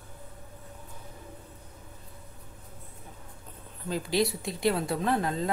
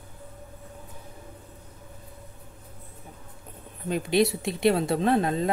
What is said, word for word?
நம்ம இப்படியே சுற்றிக்கிட்டே வந்தோம்னா நல்லா